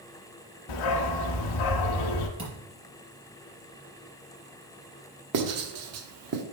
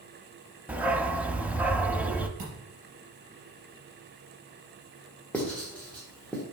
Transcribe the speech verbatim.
(no speech)